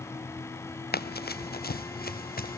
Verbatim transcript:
(no speech)